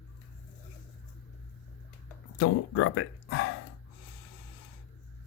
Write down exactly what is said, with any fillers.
Don't drop it.